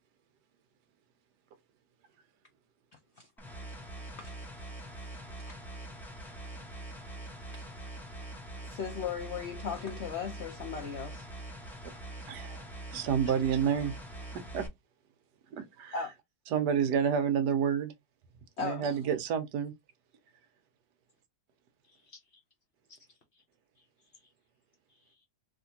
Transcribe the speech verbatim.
Says Lori, were you talking to us or somebody else? Somebody in there. Oh. Somebody's got to have another word. Oh. I had to get something.